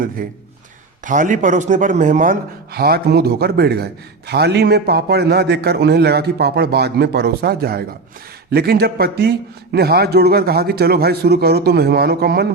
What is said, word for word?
थे। थाली परोसने पर मेहमान हाथ मुंह धोकर बैठ गए। थाली में पापड़ ना देखकर उन्हें लगा कि पापड़ बाद में परोसा जाएगा, लेकिन जब पति ने हाथ जोड़कर कहा कि चलो भाई शुरू करो, तो मेहमानों का मन